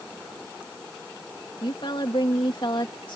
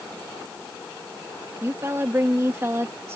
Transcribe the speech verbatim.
You fella bring me fella